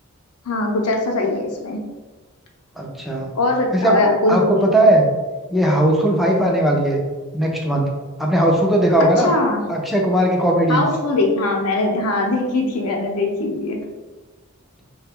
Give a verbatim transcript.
हाँ कुछ ऐसा सही है इसमें। अच्छा। और वैसे अच्छा आप, बोलो। आपको पता है ये हाउसफुल फाइव आने वाली है नेक्स्ट मंथ। आपने हाउसफुल तो देखा होगा अच्छा। ना, अक्षय कुमार की कॉमेडी। हाउसफुल देख, हाँ मैंने, हाँ देखी थी, मैंने देखी हुई है।